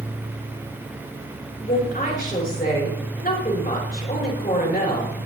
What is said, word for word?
Then I shall say, nothing much, only Coronel.